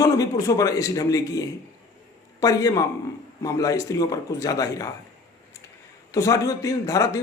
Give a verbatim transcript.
दोनों भी पुरुषों पर एसिड हमले किए हैं, पर यह मामला स्त्रियों पर कुछ ज़्यादा ही रहा है। तो साथियों तीन धारा तीन